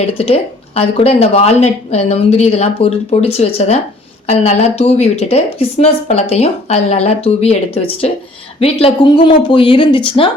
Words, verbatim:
எடுத்துட்டு அது கூட இந்த வால்நட் இந்த முந்திரி இதெல்லாம் பொடி பொடிச்சு வச்சதை அதில் நல்லா தூவி விட்டுட்டு கிறிஸ்மஸ் பழத்தையும் அதில் நல்லா தூவி எடுத்து வச்சுட்டு வீட்டில் குங்குமப்பூ இருந்துச்சுன்னா